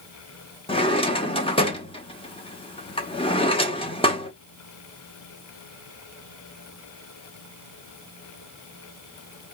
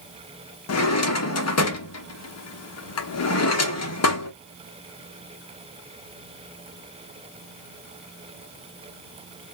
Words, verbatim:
(no speech)